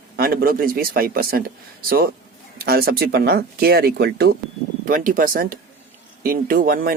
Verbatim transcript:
and brokerage fees five percent. So I'll substitute panna K R equal to twenty percent into one minus